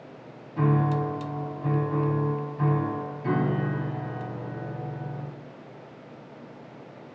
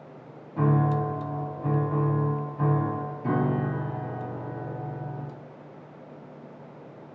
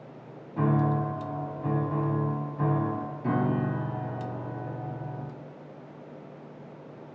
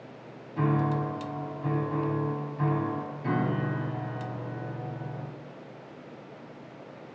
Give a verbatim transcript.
(no speech)